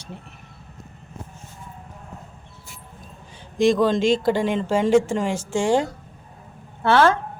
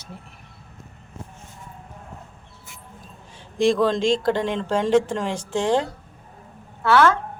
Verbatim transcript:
ఇదిగోండి ఇక్కడ నేను పెండ విత్తనం వేస్తే